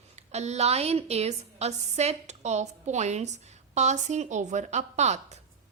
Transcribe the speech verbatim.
A line is a set of points passing over a path.